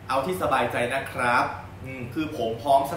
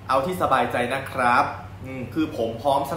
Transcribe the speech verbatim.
เอาที่สบายใจนะครับคือผมพร้อม